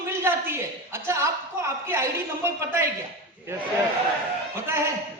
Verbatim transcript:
मिल जाती है। अच्छा, आपको आपके आईडी नंबर पता है क्या? yes, yes. पता है?